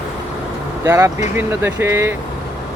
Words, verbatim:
যারা বিভিন্ন দেশে